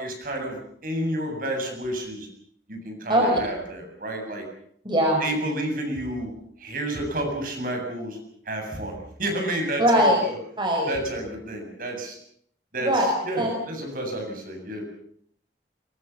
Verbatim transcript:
it's kind of in your best wishes you can kind of Okay. have there, right? Like Yeah. they believe in you. Here's a couple schmeckles. Have fun. You know what I mean? That type Right, of right. that type of thing. That's that's Right, yeah. and That's the best I can say. Yeah.